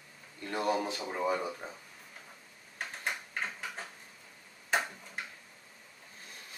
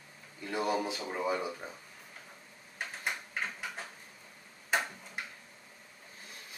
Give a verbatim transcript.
y luego vamos a probar otra.